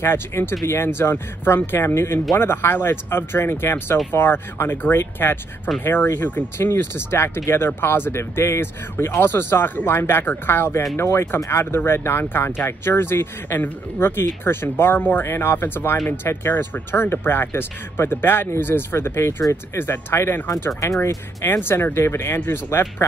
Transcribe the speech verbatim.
catch into the end zone from Cam Newton. One of the highlights of training camp so far on a great catch from Harry, who continues to stack together positive days. We also saw linebacker Kyle Van Noy come out of the red non-contact jersey, and rookie Christian Barmore and offensive lineman Ted Karras returned to practice. But the bad news is for the Patriots is that tight end Hunter Henry and center David Andrews left practice